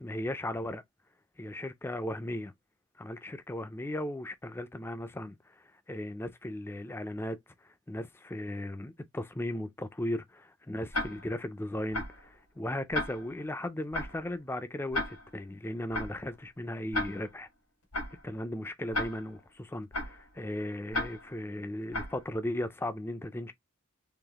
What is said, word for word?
ما هياش على ورق، هي شركة وهمية. عملت شركة وهمية واشتغلت معاها مثلا ناس في الإعلانات، ناس في التصميم والتطوير، ناس في الجرافيك ديزاين وهكذا، وإلى حد ما اشتغلت. بعد كده وقفت تاني لأن أنا ما دخلتش منها أي ربح. كان عندي مشكلة دايما، وخصوصا في الفترة دي صعب إن أنت تنشئ